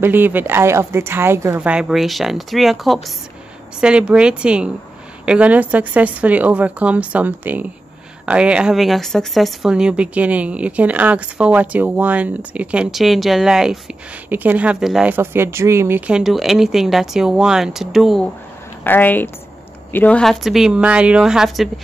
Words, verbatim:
believe it, Eye of the Tiger vibration. Three of Cups, celebrating. You're going to successfully overcome something, or you're having a successful new beginning. You can ask for what you want. You can change your life. You can have the life of your dream. You can do anything that you want to do. All right. You don't have to be mad. You don't have to be